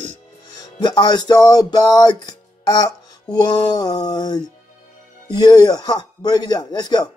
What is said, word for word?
Then I start back at one. Yeah, yeah, huh, break it down. Let's go.